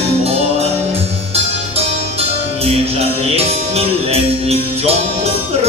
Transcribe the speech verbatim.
Nie żal jest mi letnich ciągów.